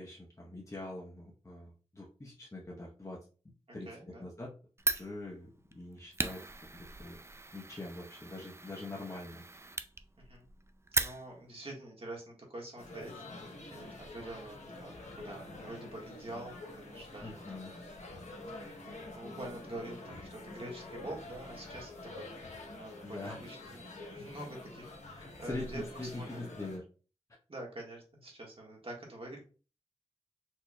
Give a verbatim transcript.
настоящим там идеалом, э, в двухтысячных годах, двадцать тридцать Окей, лет да. назад, уже и не считалось как будто ничем вообще, даже даже нормальным. Мгм. Ну, действительно интересно такое смотреть. Определенно, когда вроде бы идеал, считается, Мгм. ну, буквально говорили там, что это греческий бог, да, а сейчас это такой, ну, буквально Да, обычный. Много таких э, людей средний такое смотрят. среднестатистический. Да, конечно, сейчас именно так это выглядит.